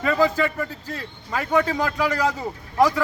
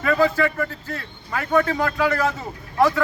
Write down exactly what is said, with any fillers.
paper statement ఇచ్చి మైకోటి మాట్లాడు కాదు అవసరం